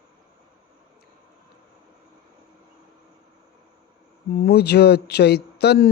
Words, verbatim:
मुझ चैतन्य